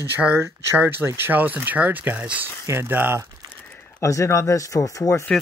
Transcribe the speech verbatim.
in charge, charge like Charles in Charge guys. And uh, I was in on this for four fifty.